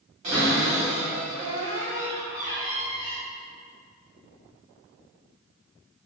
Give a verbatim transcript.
(no speech)